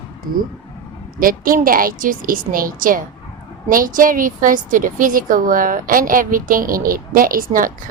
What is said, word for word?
two. The theme that I choose is nature. Nature refers to the physical world and everything in it that is not